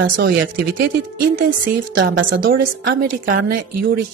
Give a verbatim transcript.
pasojë e aktivitetit intensiv të ambasadores amerikane Yuri